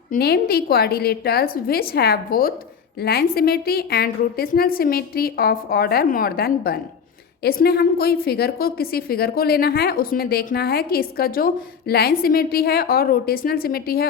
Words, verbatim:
Name the quadrilaterals which have both line symmetry and rotational symmetry of order more than one. इसमें हम कोई figure को किसी figure को लेना है, उसमें देखना है कि इसका जो लाइन सिमेट्री है और रोटेशनल सिमेट्री है